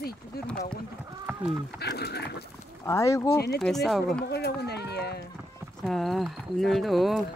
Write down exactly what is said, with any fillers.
응. 아이고, 왜 싸우고. 자, 오늘도